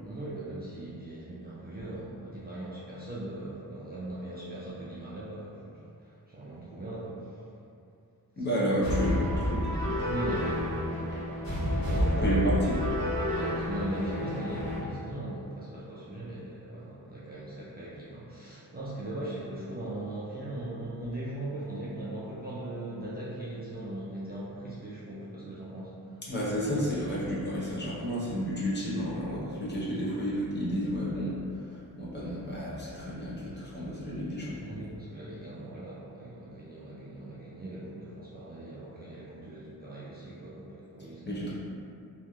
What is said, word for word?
Comunque quando ti, ti ritieni orgueilleux, on dit pareil en super sub, euh, dans un, un meilleur super sub que Di Maria, quoi. J'ai j'ai vraiment trop bien, quoi. Bah là, tu tout le monde est il est parti. Tout le monde est dit, oui, ça y est, c'est bien, on passe pas trop le sujet, mais ouais, on a quand même une sacrée équipe, hein. Non, ce qui est dommage, c'est que je trouve en finale, on, on déjoue un peu. On dirait qu'on avait un peu peur de d'attaquer. Tu sais, on, on était un peu crispé, je trouve. Je sais pas ce que t'en penses. Bah c'est ça, c'est le rêve du Paris Saint-Germain, c'est le but ultime, hein. On va pas se le cacher, des fois ils, ils disent ouais bon, on va pas, bah, c'est très bien que tout ce qu'on veut c'est la Ligue des Champions. Oui, parce que la Ligue un, bon voilà, on a, on a gagné, on a gagné, on a gagné. La Coupe de France pareil, enfin il y a la Coupe de la Ligue pareil aussi, quoi. Donc oui, c'est Et tu,